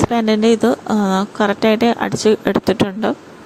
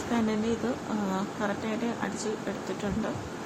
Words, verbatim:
പാൻറ്റിൻ്റെ ഇത് കറക്റ്റായിട്ട് അടിച്ച് എടുത്തിട്ടുണ്ട്.